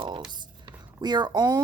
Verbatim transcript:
We are only